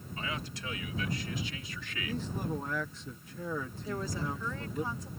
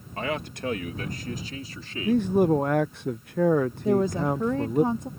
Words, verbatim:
I ought to tell you that she has changed her shape. These little acts of charity. There was a hurried consultation.